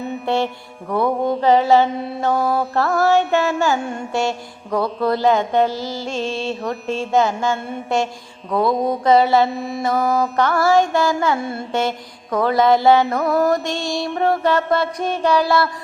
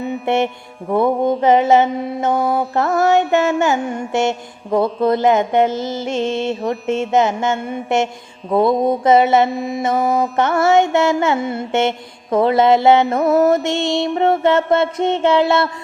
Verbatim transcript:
ಗೋವುಗಳನ್ನು ಕಾಯ್ದನಂತೆ ಗೋಕುಲದಲ್ಲಿ ಹುಟ್ಟಿದನಂತೆ ಗೋವುಗಳನ್ನು ಕಾಯ್ದನಂತೆ ಕೊಳಲನೂದಿ ಮೃಗ ಪಕ್ಷಿಗಳ